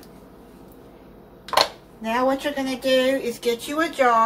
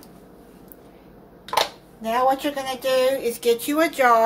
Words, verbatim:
Now what you're going to do is get you a jar.